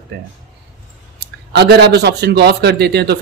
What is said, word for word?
सकते हैं। अगर आप इस ऑप्शन को ऑफ कर देते हैं तो